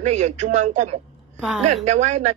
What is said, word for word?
na ye dwuma nkomo na ne wan na